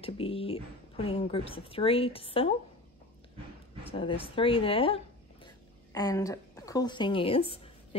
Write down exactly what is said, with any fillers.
to be putting in groups of three to sell. So there's three there. And the cool thing is